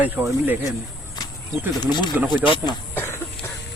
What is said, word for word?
সবাই মিলে খেয়ে বুঝতে তো কোনো বুঝতো না কইতে পারতো না